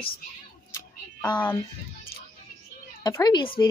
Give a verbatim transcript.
Um, a previous video